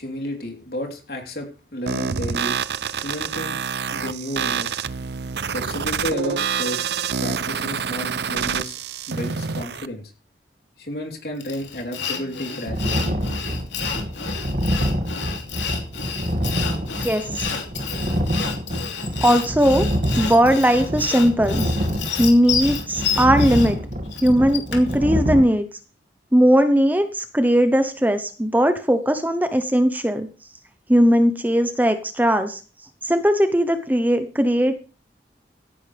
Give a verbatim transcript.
Humility. Birds accept learning daily, inventing the new limits. Flexibility allows growth. Practicing small changes builds confidence. Humans can train adaptability gradually. Yes. Also, bird life is simple. Needs are limit. Human increase the needs. More needs create the stress. Bird focus on the essential. Human chase the extras. Simplicity the create create